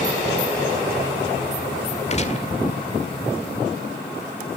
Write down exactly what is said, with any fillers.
(no speech)